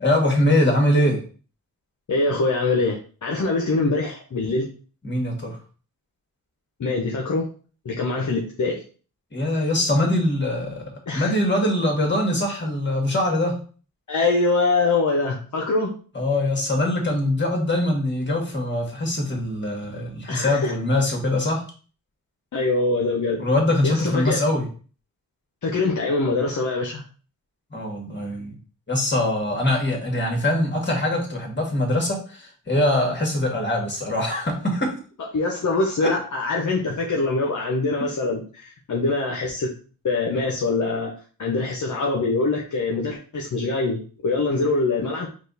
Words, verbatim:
يا ابو حميد عامل ايه؟ ايه يا اخويا عامل ايه؟ عارف انا قابلت مين امبارح بالليل؟ مين يا ترى؟ مادي فاكره؟ اللي كان معانا في الابتدائي. يا يسا مادي ال- مادي الواد الابيضاني صح ال- ابو شعر ده. ايوه هو ده فاكره؟ اه يسا ده اللي كان بيقعد دايما يجاوب في في حصه ال- الحساب والماس وكده صح؟ ايوه هو ده بجد. والواد ده كان يا شاطر اسطى في الماس فاكر قوي. فاكر انت ايام المدرسه بقى يا باشا؟ اه والله. يسا انا يعني فاهم اكتر حاجه كنت بحبها في المدرسه هي حصه الالعاب الصراحه. آه، يا اسطى بص لا عارف انت فاكر لما يبقى عندنا مثلا عندنا حصه آه، ماس ولا عندنا حصه عربي يقول لك آه، المدرس مش جاي ويلا انزلوا الملعب.